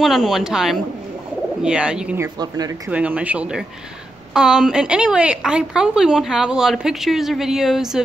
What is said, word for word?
One on one time. Yeah, you can hear Fluffernutter cooing on my shoulder. Um, and anyway, I probably won't have a lot of pictures or videos of